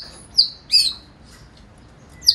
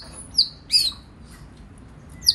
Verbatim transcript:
(no speech)